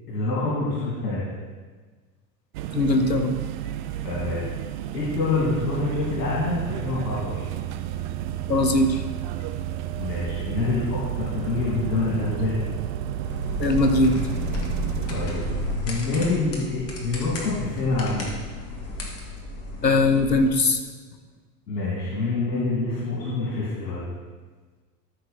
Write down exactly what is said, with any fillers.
الرقم بتساوي تلاتة. انجلترا. تمام. ايه الدولة اللي بتقوم في العالم في ألفين وأربعتاشر؟ برازيل. ماشي. نادي الأكثر تمويل من الدول الأوروبية؟ ريال مدريد. طيب. النادي اللي بيرقص في العالم؟ يوفنتوس. ماشي. مين النادي اللي اسمه أسود الفيستيفال؟